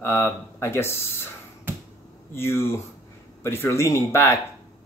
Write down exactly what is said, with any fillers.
uh, I guess you, but if you're leaning back,